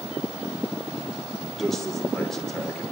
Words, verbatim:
just as the Pikes attack it.